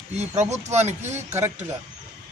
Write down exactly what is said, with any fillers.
ఈ ప్రభుత్వానికి కరెక్ట్గా